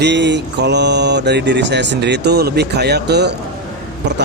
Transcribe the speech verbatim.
Jadi kalau dari diri saya sendiri itu lebih kayak ke